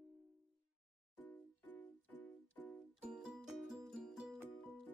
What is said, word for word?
(no speech)